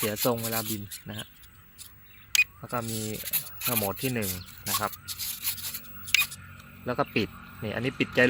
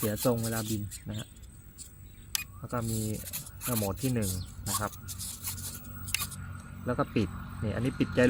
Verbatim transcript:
เสียทรงเวลาบินนะฮะแล้วก็มีโหมดที่หนึ่งนะครับแล้วก็ปิดนี่อันนี้ปิดใจ